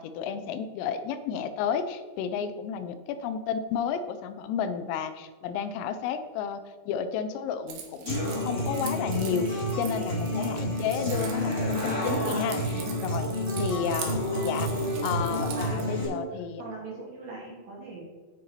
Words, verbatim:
thì tụi em sẽ gợi nhắc nhẹ tới, vì đây cũng là những cái thông tin mới của sản phẩm mình và mình đang khảo sát uh, dựa trên số lượng cũng không có quá là nhiều, cho nên là mình sẽ hạn chế đưa nó là thông tin chính chị ha. Rồi thì uh, dạ uh, và bây giờ thì ví dụ như là có thể